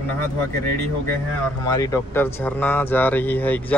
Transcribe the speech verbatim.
नहा धोआ के रेडी हो गए हैं और हमारी डॉक्टर झरना जा रही है एग्जाम